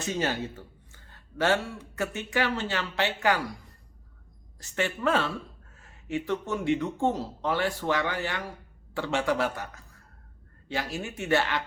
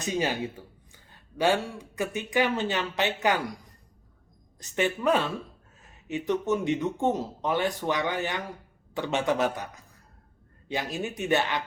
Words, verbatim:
gitu. Dan ketika menyampaikan statement, itu pun didukung oleh suara yang terbata-bata. Yang ini tidak